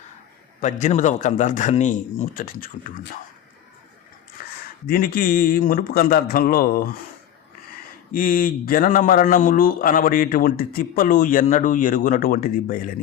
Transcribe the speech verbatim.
పద్దెనిమిదవ కందార్థాన్ని ముచ్చటించుకుంటూ ఉన్నాం. దీనికి మునుపు కందార్థంలో ఈ జనన మరణములు అనబడేటువంటి తిప్పలు ఎన్నడూ ఎరుగునటువంటిది బయలని,